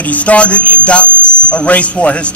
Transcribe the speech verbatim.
He started in Dallas, a race for his